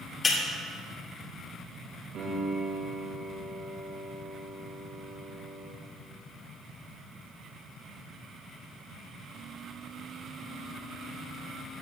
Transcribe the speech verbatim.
(no speech)